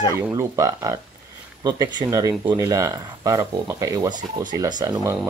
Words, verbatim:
Yung lupa at protection na rin po nila para po makaiwas po sila sa anumang